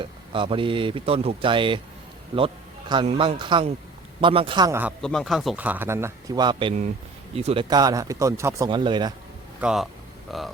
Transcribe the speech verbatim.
อ่าพอดีพี่ต้นถูกใจรถคันมั่งคั่งบ้านมั่งคั่งอะครับรถมั่งคั่งสงขลาคันนั้นนะที่ว่าเป็นอีซูเดก้านะฮะพี่ต้นชอบทรงนั้นเลยนะก็